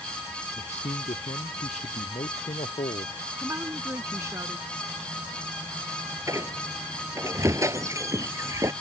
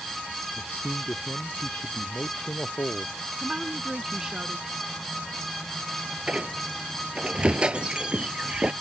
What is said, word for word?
It seemed to him he could be most in a hole. Come on and drink, he shouted.